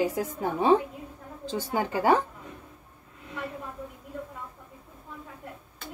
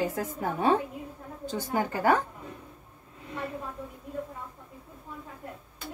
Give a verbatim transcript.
వేసేస్తున్నాను. చూస్తున్నారు కదా.